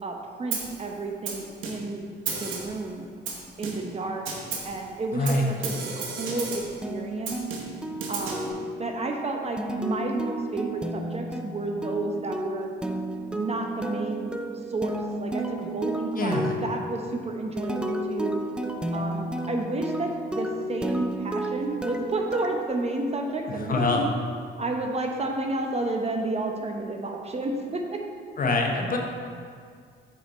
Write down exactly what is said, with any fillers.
uh, print everything in the room in the dark, and it was right. just such a cool experience. Um, but I felt like my most favorite subjects were those that were not the main source. Like I took a bowling class, yeah. that was super enjoyable too. Um, I wish that the same passion was put towards the main subjects. Well, I would like something else other than the alternative options. Right, but